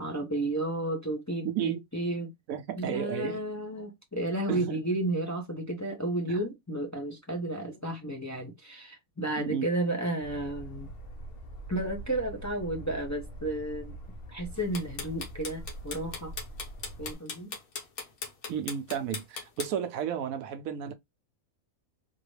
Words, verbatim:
عربيات وبيب بيب بيب ايوه ايوه ياه يا لهوي بيجيلي انهيار عصبي كده أول يوم ببقى مش قادرة أستحمل يعني. بعد مم. كده بقى بعد كده بتعود بقى بس بحس إن هدوء كده وراحة. فاهم قصدي؟ مم. فاهمك. بص اقول لك حاجه، هو انا بحب ان انا